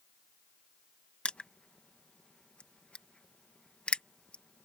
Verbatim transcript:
(no speech)